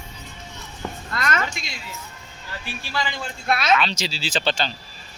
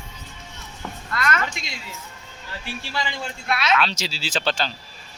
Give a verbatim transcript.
वरती गेली ती. तिंकी मार आणि वरती. आमच्या दीदीचा पतंग.